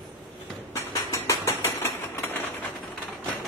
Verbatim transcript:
(no speech)